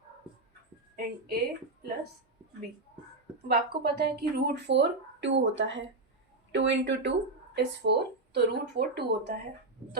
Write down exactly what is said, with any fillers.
And A plus B. अब आपको पता है कि रूट फोर टू होता है, two into two is four, तो रूट फोर टू होता है।